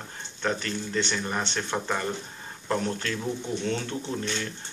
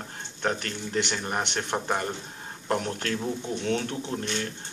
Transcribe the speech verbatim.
Tatin desenlace fatal. Pamotivo conjunto con